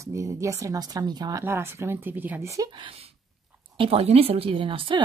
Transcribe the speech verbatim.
di, di essere nostra amica, ma Lara sicuramente vi dirà di sì. E vogliono i saluti delle nostre